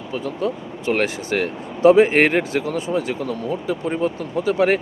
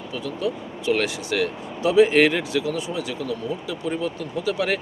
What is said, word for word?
পর্যন্ত চলে এসেছে। তবে এই রেট যে কোনো সময় যে কোনো মুহূর্তে পরিবর্তন হতে পারে।